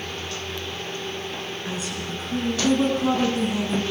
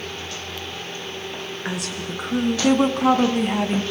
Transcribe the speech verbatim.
As for the crew, they were probably having